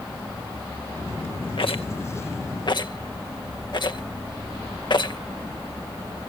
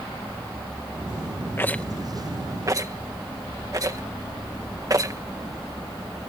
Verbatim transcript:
(no speech)